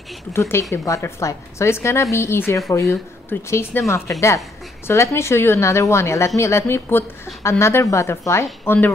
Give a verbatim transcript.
to take the butterfly. So it's gonna be easier for you to chase them after that. So let me show you another one. Yeah, let me let me put another butterfly on the